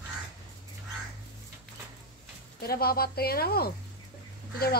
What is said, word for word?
तेरा बाप आते हैं ना वो